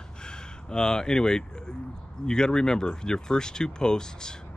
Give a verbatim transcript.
Uh, anyway, you got to remember your first two posts